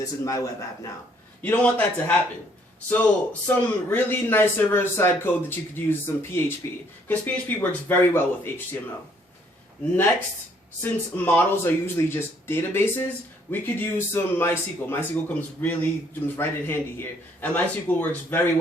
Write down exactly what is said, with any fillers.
This is my web app now. You don't want that to happen. So some really nice server-side code that you could use is some P H P, because P H P works very well with H T M L. Next, since models are usually just databases, we could use some MySQL. MySQL comes really comes right in handy here, and MySQL works very well.